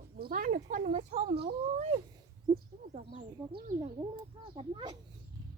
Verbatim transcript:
หมู่บ้านคนมาชมโอ้ยดอกไม้บ่งามอย่างยังมาพากันมา